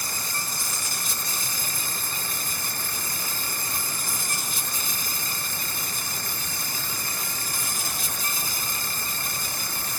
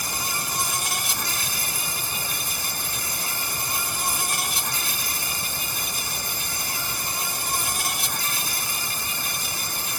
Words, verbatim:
(no speech)